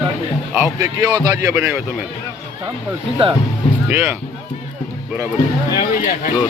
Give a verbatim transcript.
આ વખતે કેવો તાજિયા બનાવ્યો તમે? સીધા. બરાબર.